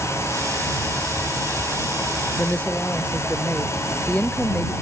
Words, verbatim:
When this alarm has been made, the income may be